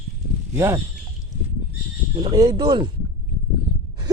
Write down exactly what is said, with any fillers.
Yan. Malaki idol.